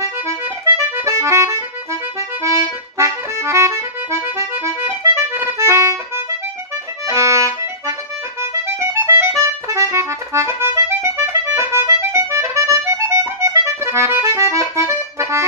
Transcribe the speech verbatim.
(no speech)